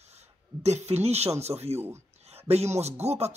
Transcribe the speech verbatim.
definitions of you. But you must go back